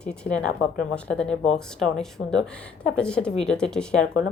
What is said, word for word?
ছিলেন আপু আপনার মশলাদানের বক্সটা অনেক সুন্দর, তো আপনাদের সাথে ভিডিওতে একটু শেয়ার করলাম।